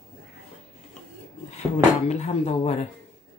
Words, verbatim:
بحاول اعملها مدوره.